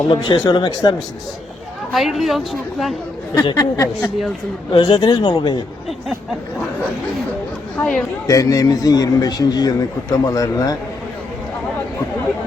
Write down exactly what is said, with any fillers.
Abla bir şey söylemek ister misiniz? Hayırlı yolculuklar. Teşekkür ederiz. Hayırlı yolculuklar. Özlediniz mi Ulu Bey'i? Hayır. Derneğimizin yirmi beşinci yılını kutlamalarına